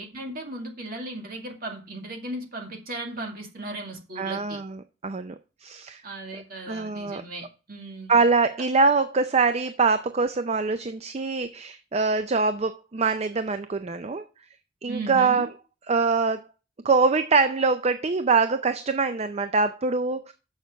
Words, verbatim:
ఏంటంటే ముందు పిల్లల్ని ఇంటి దగ్గర పం ఇంటి దగ్గర నుంచి పంపించాలని పంపిస్తున్నారేమో ఆ! స్కూల్‌లకి. అవును. అదే కదా! ఆహ్, నిజమే. హ్మ్. అలా ఇలా ఒక్కసారి పాప కోసం ఆలోచించి ఆహ్, జాబ్ మానేద్దాం అనుకున్నాను. ఇంకా హుహు. ఆహ్, కోవిడ్ టైమ్‌లో ఒకటి బాగా కష్టమైందనమాట. అప్పుడు